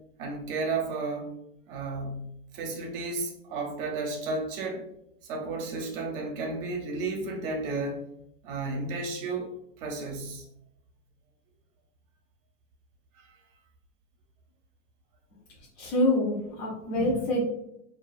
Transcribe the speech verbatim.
and care of uh, uh, facilities after the structured support system then can be relieved that uh, uh, impatient process. True, uh, well said.